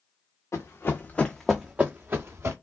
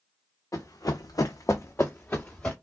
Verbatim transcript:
(no speech)